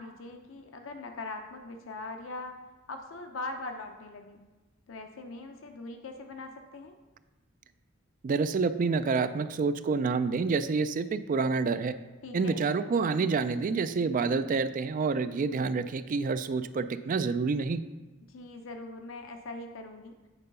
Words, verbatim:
लीजिए कि अगर नकारात्मक विचार या अफसोस बार बार लौटने लगे तो ऐसे में उनसे दूरी कैसे बना सकते हैं। दरअसल अपनी नकारात्मक सोच को नाम दें, जैसे ये सिर्फ एक पुराना डर है। ठीक इन है। विचारों को आने जाने दें, जैसे बादल तैरते हैं, और ये ध्यान रखें कि हर सोच पर टिकना ज़रूरी नहीं। जी जरूर, मैं ऐसा ही करूंगी।